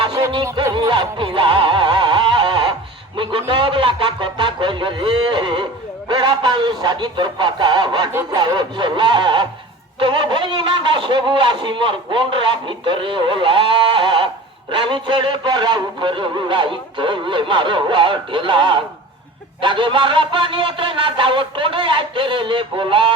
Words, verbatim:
আসেনি করিয়া পিলা মুই কোনো লাকা কথা কইলে রে বেড়া পানি সাদি তোর পাকা মাটি যাও ঝোলা তোমার ভেঙি মাথা সবু আসি মোর কোনরা ভিতরে ওলা রানী ছেড়ে পড়া উপরে উড়াই তোলে মারো ঢেলা তাকে মারা পানি না যাও তোরে আইতে রেলে বলা